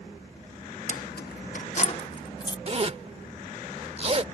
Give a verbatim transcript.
(no speech)